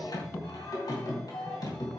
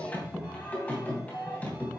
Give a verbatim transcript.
(no speech)